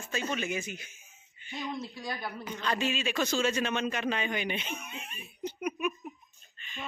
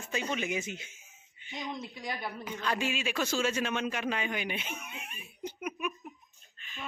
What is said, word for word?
ਰਸਤਾ ਹੀ ਭੁੱਲ ਗਏ ਸੀ ਨਹੀਂ ਹੁਣ ਨਿਕਲਿਆ ਕਰਨਗੇ ਆ ਦੀਦੀ ਦੇਖੋ ਸੂਰਜ ਨਮਨ ਕਰਨ ਆਏ ਹੋਏ ਨੇ